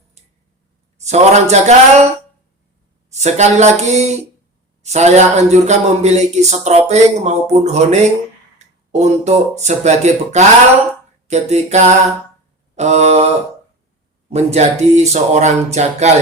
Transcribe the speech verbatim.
Seorang jakal, sekali lagi saya anjurkan memiliki stroping maupun honing untuk sebagai bekal ketika eh, menjadi seorang jakal.